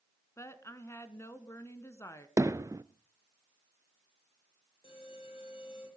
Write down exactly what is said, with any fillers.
but I had no burning desire.